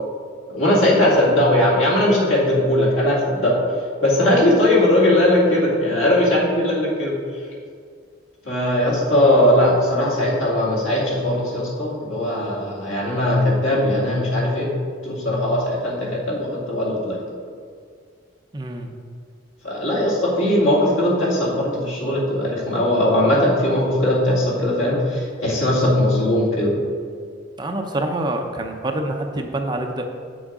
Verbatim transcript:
وانا ساعتها هصدقه يا عم، يا عم انا مش هكدبه لك، انا هصدقه. بس هات لي طيب الراجل اللي قال لك كده، يعني انا مش عارف مين اللي قال لك كده. فيا اسطى، لا بصراحه ساعتها ما ما ساعدش خالص يا اسطى، اللي هو يعني انا كذاب يعني انا مش عارف ايه. قلت له بصراحه اه ساعتها انت كذاب، وخدت بعض وطلعت. امم. فلا يا اسطى، في مواقف كده بتحصل برضه في الشغل بتبقى رخمه، او او عامه في مواقف كده بتحصل كده، فاهم؟ تحس نفسك مظلوم كده. انا بصراحه كان حوار ان حد يتبلى عليك ده